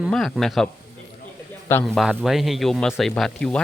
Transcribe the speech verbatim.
มากนะครับตั้งบาตรไว้ให้โยมมาใส่บาตรที่วัด